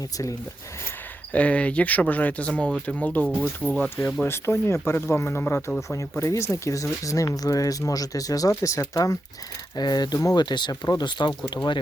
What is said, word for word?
циліндр. Якщо бажаєте замовити Молдову, Литву, Латвію або Естонію, перед вами номера телефонів перевізників, з ним ви зможете зв'язатися та домовитися про доставку товарів